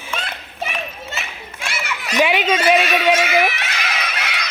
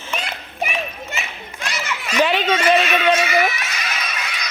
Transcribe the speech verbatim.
Very good, very good, very good.